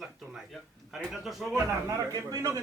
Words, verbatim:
লাগতো না আর এটা তো সবার আপনারা ক্যাম্পেইনও